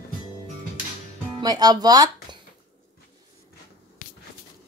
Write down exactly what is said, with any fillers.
May avat.